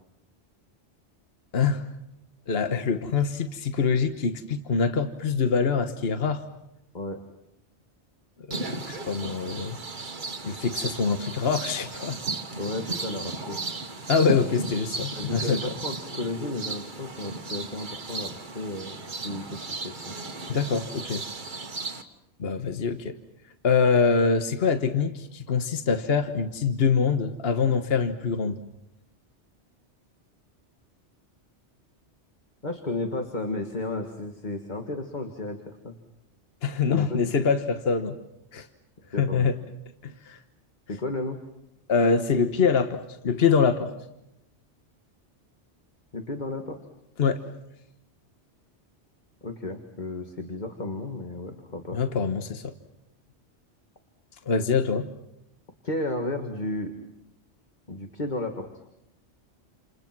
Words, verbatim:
Hein? La- le principe psychologique qui explique qu'on accorde plus de valeur à ce qui est rare. Ouais. Euh, je sais pas moi, euh, le fait que ce soit un truc rare, je sais pas. Ouais, c'est ça la rareté. Ah ouais, ok, c'était ça. Je Ah, connais pas d'accord. trop en psychologie, mais j'ai l'impression que c'est un truc assez important la rareté euh, qui qui explique ça. D'accord, ok. Bah vas-y, ok. Euh, c'est quoi la technique qui consiste à faire une petite demande avant d'en faire une plus grande? Ah, je connais pas ça, mais c'est ouais, c'est c'est- c'est intéressant, j'essaierai de faire ça. Non, n'essaie pas de faire ça, non. Je sais pas. C'est quoi le nom? Euh, c'est le pied à la porte, le pied dans la porte. Épée dans la porte? Ouais, Ok, euh, c'est bizarre comme nom, mais ouais, pourquoi pas. apparemment c'est ça. Vas-y, à toi. Quel est l'inverse du, du pied dans la porte?